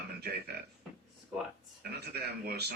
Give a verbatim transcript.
and Japheth. Squats. And unto them was